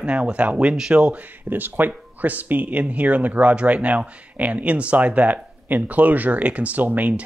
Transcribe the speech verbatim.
now without wind chill. It is quite crispy in here in the garage right now, and inside that enclosure it can still maintain